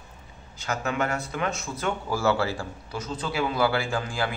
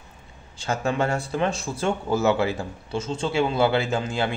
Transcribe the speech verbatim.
সাত নাম্বার আছে তোমার সূচক ও লগারিদম। তো সূচক এবং লগারিদম নিয়ে আমি